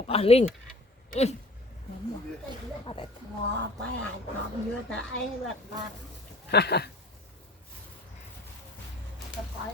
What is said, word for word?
Paling. Wah, apa ya? Kamu juga tak air buat